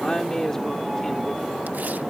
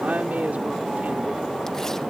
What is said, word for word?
I may as well.